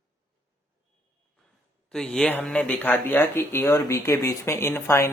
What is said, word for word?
तो ये हमने दिखा दिया कि ए और बी के बीच में इनफाइनाइट